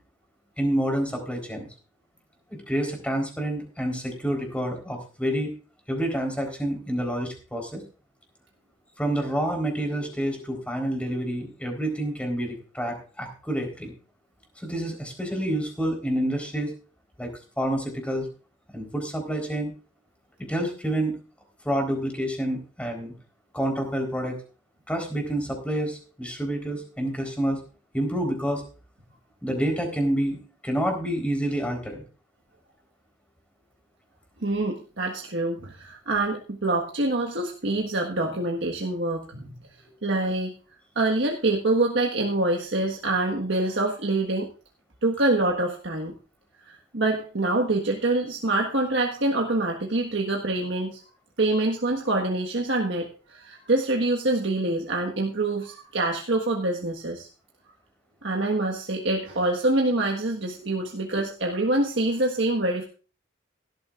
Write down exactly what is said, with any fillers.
in modern supply chains. It creates a transparent and secure record of very every transaction in the logistic process. From the raw material stage to final delivery, everything can be tracked accurately. So this is especially useful in industries like pharmaceuticals and food supply chain. It helps prevent fraud, duplication, and counterfeit products. Trust between suppliers, distributors, and customers improve because the data can be cannot be easily altered. Hmm, that's true. And blockchain also speeds up documentation work. Like earlier, paperwork like invoices and bills of lading took a lot of time. But now digital smart contracts can automatically trigger payments payments once coordinations are met. This reduces delays and improves cash flow for businesses. And I must say it also minimizes disputes because everyone sees the same verif-